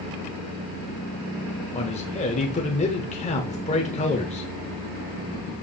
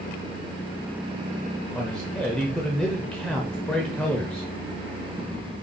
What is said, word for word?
On his head he put a knitted cap of bright colors.